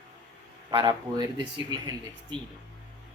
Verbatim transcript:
para poder decirles el destino.